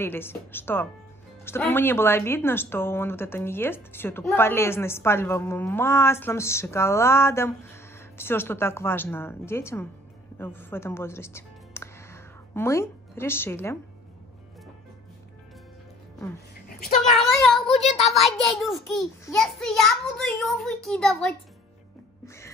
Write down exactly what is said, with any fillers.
Что? Чтобы ему не было обидно, что он вот это не ест. Всю эту полезность с пальмовым маслом, с шоколадом. Все, что так важно детям в этом возрасте. Мы решили... Что мама ее будет давать дедушке, если я буду ее выкидывать.